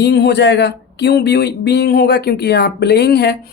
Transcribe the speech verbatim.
Being हो जाएगा। क्यों बीइंग होगा? क्योंकि यहाँ प्लेइंग है